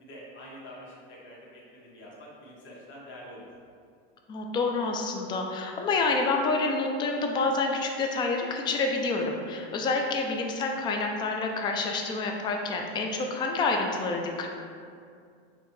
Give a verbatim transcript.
Bir de aynı davranışı tekrar edip etmediğini yazmak bilimsel açıdan değerli olur. A, doğru aslında ama yani ben böyle notlarımda bazen küçük detayları kaçırabiliyorum. Özellikle bilimsel kaynaklarla karşılaştırma yaparken en çok hangi ayrıntılara dikkat